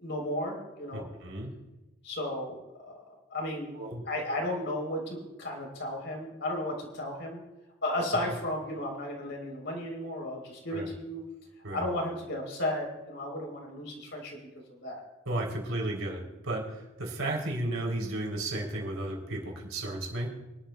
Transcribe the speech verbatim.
no more, you know? Mhm. So, uh, I mean, Well, I I don't know what to kinda tell him. I don't know what to tell him, uh, aside okay. from, you know, "I'm not gonna lend you the money anymore, or I'll just give it to Right, you." I right. don't want him to get upset, you know, I wouldn't wanna lose his friendship because of that. No, I completely get it. But the fact that you know he's doing the same thing with other people concerns me.